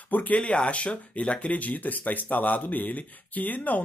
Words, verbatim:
Porque ele acha, ele acredita, está instalado nele, que não,